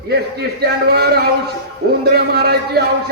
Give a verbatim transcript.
ST स्टँडवर औषध उंदरे मारायची औषध